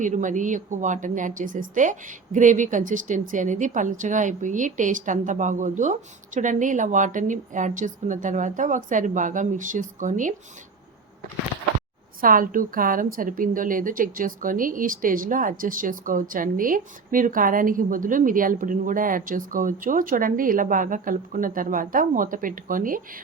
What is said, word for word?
మీరు మరీ ఎక్కువ వాటర్ని యాడ్ చేసేస్తే గ్రేవీ కన్సిస్టెన్సీ అనేది పలచగా అయిపోయి టేస్ట్ అంత బాగోదు. చూడండి, ఇలా వాటర్ని యాడ్ చేసుకున్న తర్వాత ఒకసారి బాగా మిక్స్ చేసుకొని సాల్ట్ కారం సరిపోయిందో లేదో చెక్ చేసుకొని ఈ స్టేజ్లో అడ్జస్ట్ చేసుకోవచ్చు అండి. మీరు కారానికి బదులు మిరియాల పొడిని కూడా యాడ్ చేసుకోవచ్చు. చూడండి, ఇలా బాగా కలుపుకున్న తర్వాత మూత పెట్టుకొని